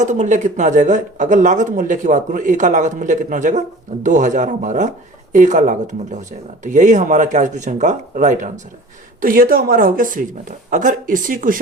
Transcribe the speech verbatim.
लागत मूल्य कितना आ जाएगा, अगर लागत मूल्य की बात करूं, ए का लागत मूल्य कितना हो जाएगा, दो हजार हमारा ए का लागत मूल्य हो जाएगा। तो यही हमारा क्या क्वेश्चन का राइट आंसर है। तो ये तो हमारा हो गया सीरीज मेथड। अगर इसी क्वेश्चन